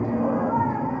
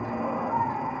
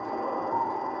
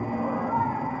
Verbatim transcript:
(no speech)